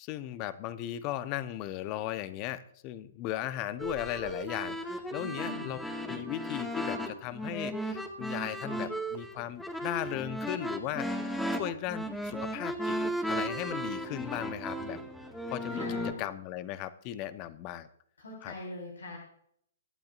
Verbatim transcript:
ซึ่งแบบบางทีก็นั่งเหม่อลอยอย่างเงี้ย ซึ่งเบื่ออาหารด้วยอะไรหลาย ๆ อย่าง แล้วอย่างเงี้ยเรามีวิธีที่แบบจะทำให้คุณยายท่านแบบมีความร่าเริงขึ้น หรือว่าช่วยด้านสุขภาพจิตอะไรให้มันดีขึ้นบ้างไหมครับ? แบบพอจะมีกิจกรรมอะไรไหมครับที่แนะนำบ้าง? คเข้าใรัจบ เลยค่ะ